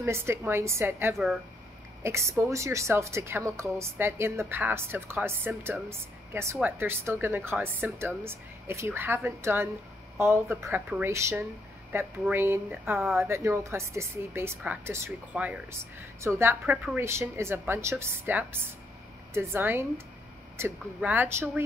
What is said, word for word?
mystic mindset ever expose yourself to chemicals that in the past have caused symptoms, guess what? They're still going to cause symptoms if you haven't done all the preparation that brain, uh, that neuroplasticity-based practice requires. So that preparation is a bunch of steps designed to gradually